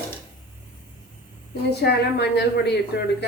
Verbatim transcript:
ഇനി ശകലം മഞ്ഞൾപ്പൊടി ഇട്ട് കൊടുക്കാം.